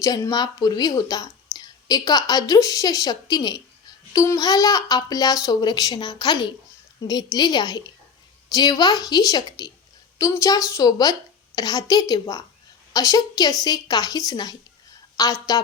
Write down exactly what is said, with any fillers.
जन्मापूर्वी होता. एका अदृश्य शक्तीने तुम्हाला आपल्या संरक्षणाखाली घेतलेले आहे. जेव्हा ही शक्ती तुमच्या सोबत राहते तेव्हा अशक्य असे काहीच नाही. आता